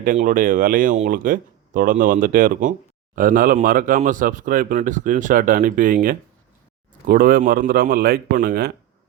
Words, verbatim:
எங்களுடைய வேலையும் உங்களுக்கு தொடர்ந்து வந்துகிட்டே இருக்கும். அதனால் மறக்காமல் சப்ஸ்கிரைப் பண்ணிவிட்டு ஸ்க்ரீன்ஷாட் அனுப்பி வைங்க. கூடவே மறந்துடாமல் லைக் பண்ணுங்கள்.